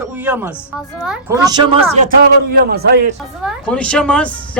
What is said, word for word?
uyuyamaz. Ağzı var. Konuşamaz, kaplumbağa. Yatağı var, uyuyamaz. Hayır. Ağzı var. Konuşamaz.